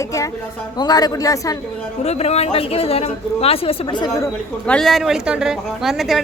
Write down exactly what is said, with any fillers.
ஓங்காரக்குடி ஆசான் குரு பிரமான்கள் தரம் வாசி வசப்படி சத்குரு வள்ளலாரின் வழித்தோன்றர் மரணத்தை